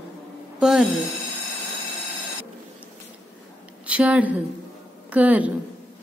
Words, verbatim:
पर, चढ़ कर।